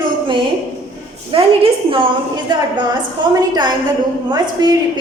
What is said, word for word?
loop में when it is known is the advance how many times the loop must be repeated